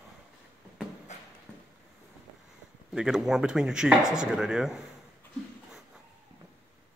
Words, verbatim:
You get it warm between your cheeks. That's a good idea.